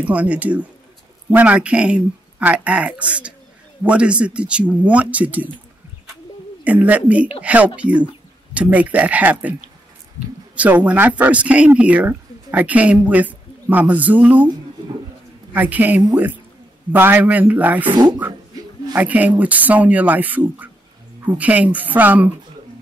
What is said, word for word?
going to do. When I came, I asked, what is it that you want to do? And let me help you to make that happen. So when I first came here, I came with Mama Zulu. I came with Byron Laifouk. I came with Sonia Laifouk, who came from